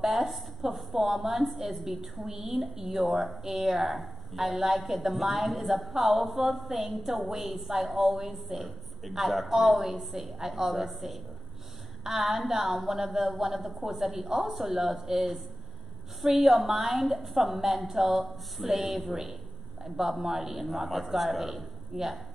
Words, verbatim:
best performance is between your ear. Yeah. I like it. The mind is a powerful thing to waste, I always say. Exactly. I always say. I exactly. always say. And um, one of the one of the quotes that he also loves is, "Free your mind from mental slavery," by Bob Marley and Marcus Garvey. Garvey. Yeah.